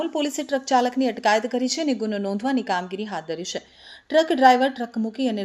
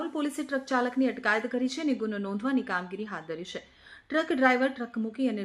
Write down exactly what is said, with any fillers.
પોલીસે ટ્રક ચાલકની અટકાયત કરી છે અને ગુનો નોંધવાની કામગીરી હાથ ધરી છે। ટ્રક ડ્રાઈવર ટ્રક મૂકી અને